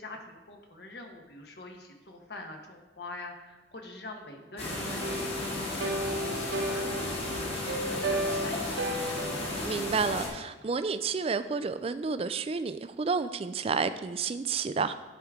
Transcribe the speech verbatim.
家庭共同的任务，比如说一起做饭啊、种花呀，或者是让每个人明白了，模拟气味或者温度的虚拟互动听起来挺新奇的。